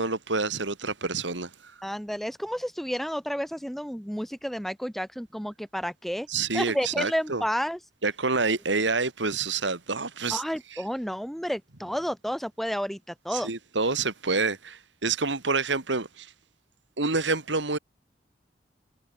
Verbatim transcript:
no lo puede hacer otra persona. Ándale, es como si estuvieran otra vez haciendo música de Michael Jackson, como que ¿para qué? Sí, déjenlo en paz. Ya con la A I, pues, o sea, no, pues... Ay, oh, no, hombre, todo, todo se puede ahorita, todo. Sí, todo se puede. Es como, por ejemplo, un ejemplo muy...